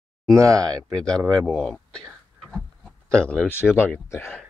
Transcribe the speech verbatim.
Näin, pitää remontti. Tää täytyy vissiin jotakin tehdä.